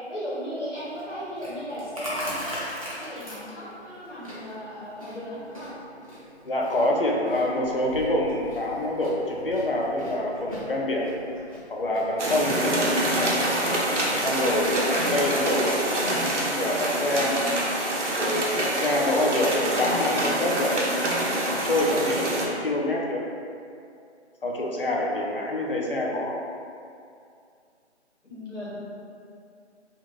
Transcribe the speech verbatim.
Ví dụ như em có thấy ví dụ như là xe nó nằm ở đường không? Dạ có chị ạ. Một số cái vùng bão nó đổ trực tiếp vào như là vùng ven biển hoặc là gần sông thì con đổ đây đổ xe xe nó là đường bão nó rất là trôi cho nhiều km nữa. Sau chủ xe thì ngã như thấy xe họ